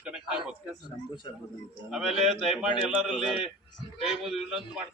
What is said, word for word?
Connect ಆಗ್ಬೋದು. ಆಮೇಲೆ ದಯಮಾಡಿ ಎಲ್ಲರಲ್ಲಿ ಕೈ ಮುಗಿದು ವಿನಂತಿ ಮಾಡ್ತೀನಿ.